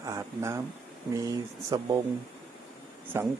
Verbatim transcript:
อาบน้ำมีสบงสัง